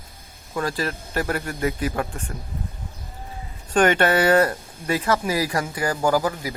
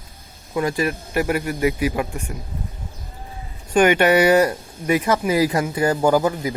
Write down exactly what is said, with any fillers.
কোন টাইপের একটু দেখতেই পারতেছেন। সো এটা দেখে আপনি এইখান থেকে বরাবর দিবেন।